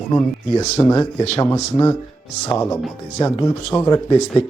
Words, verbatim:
onun yasını, yaşamasını sağlamalıyız. Yani duygusal olarak destek